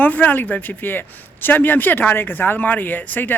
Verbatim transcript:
confront လေးပဲဖြစ်ဖြစ် champion ဖြစ်ထားတဲ့ကစားသမားတွေရဲ့စိတ်